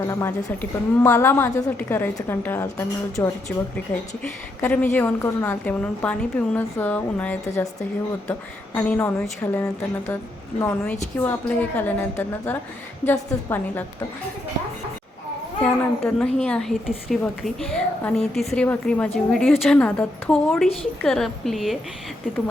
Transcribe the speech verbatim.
मला माझ्यासाठी पण मला माझ्यासाठी करायचं कंटाळा आला. मला ज्वारीची भाकरी खायची, कारण मी जेवण करून आलते म्हणून पाणी पिऊनच उन्हाळ्याचं जास्त हे होतं. आणि नॉनव्हेज खाल्ल्यानंतर ना तर नॉनव्हेज किंवा आपलं हे खाल्ल्यानंतर ना जरा जास्तच पाणी लागतं. त्यानंतर ही आहे तिसरी भाकरी. आणि तिसरी भाकरी माझी व्हिडिओच्या नादात थोडीशी करपली आहे, ते तुम्हाला